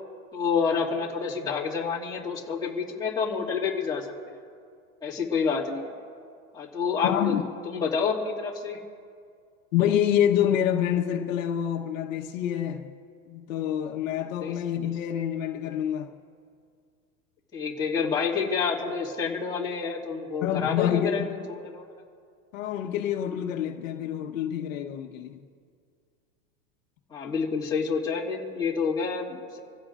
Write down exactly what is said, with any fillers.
तो और अपना थोड़ी सी धाक जमानी है दोस्तों के बीच में तो हम होटल पे भी जा सकते हैं, ऐसी कोई बात नहीं। हाँ, तो आप हाँ तुम बताओ अपनी तरफ से। भाई ये जो मेरा फ्रेंड सर्कल है वो अपना देसी है, तो मैं तो अपना देसी यहीं पे अरेंजमेंट कर लूंगा। ठीक ठीक है भाई के क्या थोड़े स्टैंडर्ड वाले हैं तो उनको हाँ करा भाई दोगे फिर अरेंज थोड़े बहुत? हाँ उनके लिए होटल कर लेते हैं, फिर होटल ठीक रहेगा उनके लिए। हाँ बिल्कुल सही सोचा है, फिर ये तो हो गया